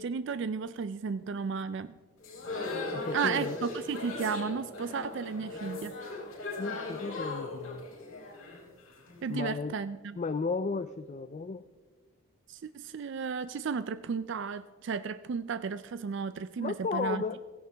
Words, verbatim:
genitori ogni volta si sentono male. Ah, ecco, così si chiamano, sposate le mie figlie. È divertente. Ma è nuovo, è uscito da poco? Ci, ci- ci sono tre puntate, cioè tre puntate, in realtà sono tre film Ma separati. come?